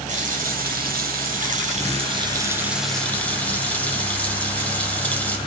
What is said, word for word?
(no speech)